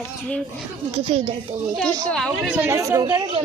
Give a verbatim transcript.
Actually, give you that away. So let's go.